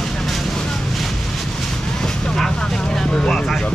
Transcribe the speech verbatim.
哇塞！